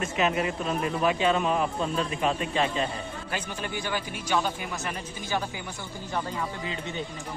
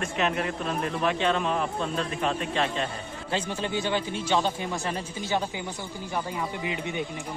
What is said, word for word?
Scan करके तुरंत ले लो। बाकी यार हम आपको अंदर दिखाते क्या क्या है। गाइस मतलब ये जगह इतनी ज़्यादा फेमस है ना, जितनी ज़्यादा फेमस है उतनी ज़्यादा यहाँ पे भीड़ भी देखने को